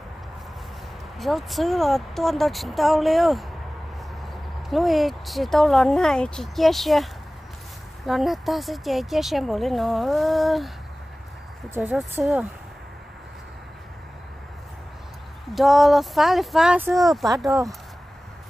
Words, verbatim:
rau xứ là tuần đầu chỉ tàu liêu nuôi chỉ tàu lần này chỉ chia xe lần này ta sẽ chia chia xe một lên nó giờ rau xứ đò là phá là phá xứ bắt đò